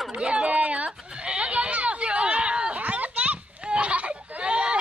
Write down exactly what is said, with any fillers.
Ghê hả?